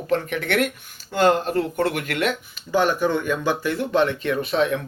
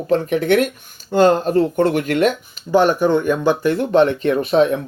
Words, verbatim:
Open category, ಅದು ಕೊಡಗು ಜಿಲ್ಲೆ. ಬಾಲಕರು ಎಂಬತ್ತೈದು, ಬಾಲಕಿಯರು ಸಹ ಎಂಬ